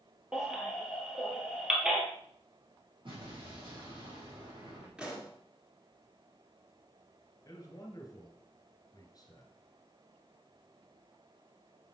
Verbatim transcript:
It was wonderful, Reed said.